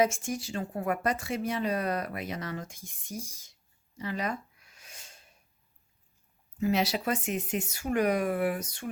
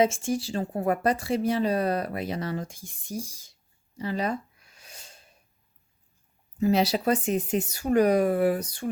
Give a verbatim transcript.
Backstitch, donc on voit pas très bien le... Ouais, il y en a un autre ici, un là. Mais à chaque fois, c'est c'est sous le, sous